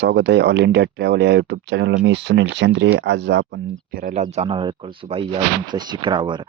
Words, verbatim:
स्वागत आहे all India travel या यूट्यूब चॅनलला. मी सुनील शेंद्रे. आज आपण फिरायला जाणार आहे कळसूबाई या उंच शिखरावर.